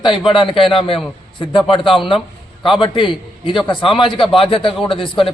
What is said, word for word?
ఇవ్వడానికైనా మేము సిద్ధపడతా ఉన్నాం. కాబట్టి ఇది ఒక సామాజిక బాధ్యత కూడా తీసుకొని